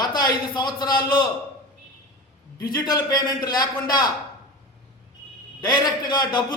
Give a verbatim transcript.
గత ఐదు సంవత్సరాల్లో డిజిటల్ పేమెంట్ లేకుండా డైరెక్ట్గా డబ్బు